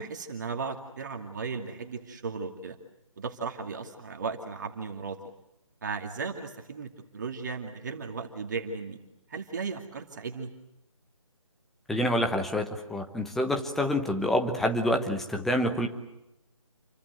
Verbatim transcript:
باحس إن أنا باقعد كتير على الموبايل بحجة الشغل وكده، وده بصراحة بيأثّر على وقتي مع ابني ومراتي، فإزاي أقدر أستفيد من التكنولوجيا من غير ما الوقت يضيع منّي؟ هل في أي أفكار تساعدني؟ خلّيني أقول لك على شوية أفكار، أنت تقدر تستخدم تطبيقات بتحدد وقت الاستخدام لكل